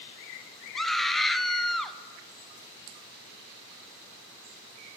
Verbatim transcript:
(no speech)